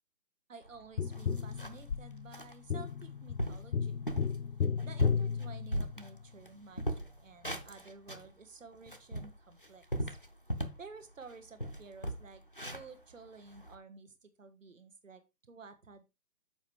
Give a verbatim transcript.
I always been fascinated by Celtic mythology. The intertwining of nature, magic, and other world is so rich and complex. There are stories of heroes like Cuchulainn or mystical beings like Tuatha